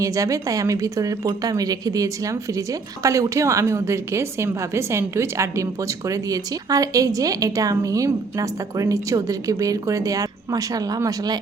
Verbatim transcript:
নিয়ে যাবে, তাই আমি ভিতরের পোরটা আমি রেখে দিয়েছিলাম ফ্রিজে। সকালে উঠেও আমি ওদেরকে সেম ভাবে স্যান্ডউইচ আর ডিম পোচ করে দিয়েছি। আর এই যে এটা আমি নাস্তা করে নিচ্ছি ওদেরকে বের করে দেওয়ার। মাশাআল্লাহ মাশাআল্লাহ